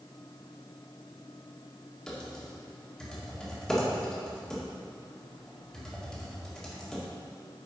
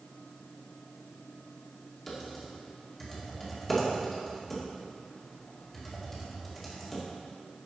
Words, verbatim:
(no speech)